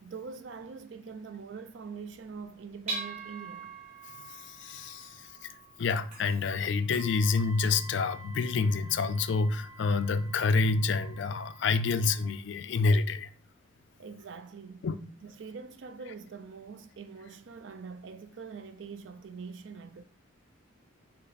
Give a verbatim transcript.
Those values become the moral foundation of independent India. Yeah, and uh, heritage isn't just uh, buildings, it's also uh, the courage and uh, ideals we inherited. Exactly. The freedom struggle is the most emotional and the ethical heritage of the nation, I could.